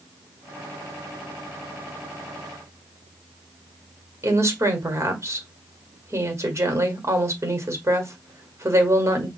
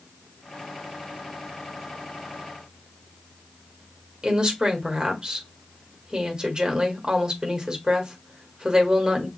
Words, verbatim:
"In the spring, perhaps," he answered gently, almost beneath his breath, "for they will not